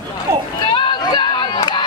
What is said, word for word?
Oh. Go, go, go!